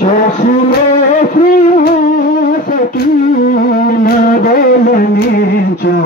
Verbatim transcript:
Sreema Sakina బలమించు